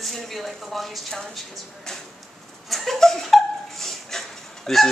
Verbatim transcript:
This is going to be like the longest challenge because we're... This is